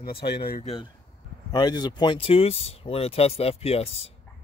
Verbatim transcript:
and that's how you know you're good. All right, these are point twos. We're gonna test the F P S.